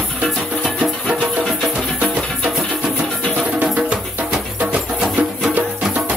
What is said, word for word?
(no speech)